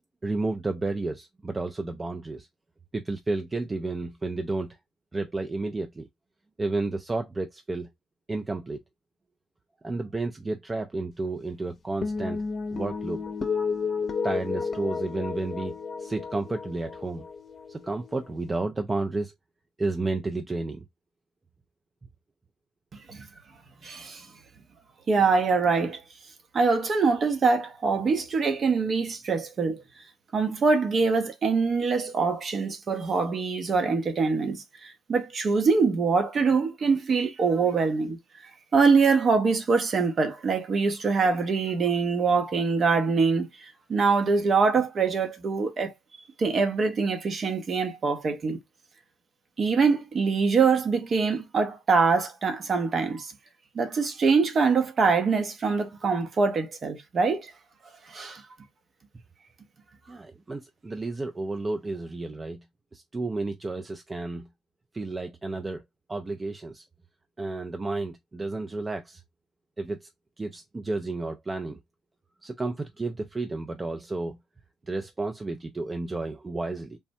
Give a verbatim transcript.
removed the barriers but also the boundaries. People feel guilty when, when they don't reply immediately. Even the short breaks feel incomplete. And the brains get trapped into, into a constant work loop. Tiredness grows even when we sit comfortably at home. So, comfort without the boundaries is mentally draining. Yeah, you're right. I also noticed that hobbies today can be stressful. Comfort gave us endless options for hobbies or entertainments, but choosing what to do can feel overwhelming. Earlier, hobbies were simple, like we used to have reading, walking, gardening. Now, there's a lot of pressure to do ev- everything efficiently and perfectly. Even leisures became a task ta- sometimes. That's a strange kind of tiredness from the comfort itself, right? Yeah, it means the laser overload is real, right? It's too many choices can feel like another obligations, and the mind doesn't relax if it keeps judging or planning. So comfort gave the freedom, but also the responsibility to enjoy wisely.